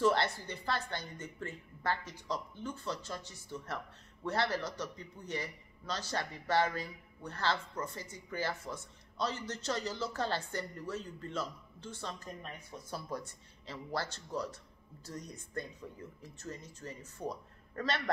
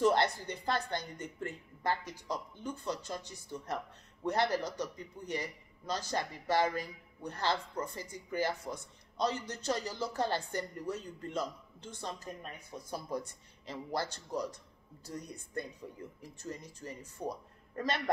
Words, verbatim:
So as you dey fast and you dey pray, back it up. Look for churches to help. We have a lot of people here. None shall be barren. We have prophetic prayer force. Or the church, your local assembly where you belong, do something nice for somebody and watch God do his thing for you in twenty twenty-four. Remember,